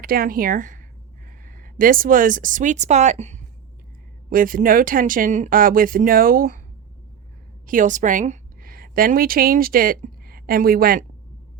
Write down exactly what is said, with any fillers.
down here. This was sweet spot with no tension, uh, with no heel spring. Then we changed it and we went